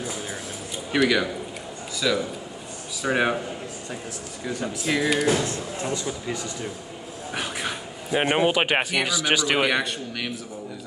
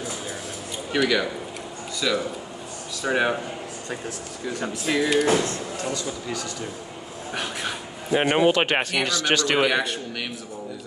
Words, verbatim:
Here we go. So, start out. It's like this. This goes into here. Tell us what the pieces do. Oh god. No, no multitasking. Just, just do it. I can't remember the actual names of all these.